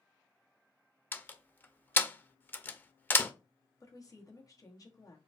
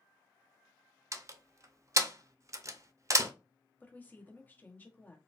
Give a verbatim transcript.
But we see them exchange a glance.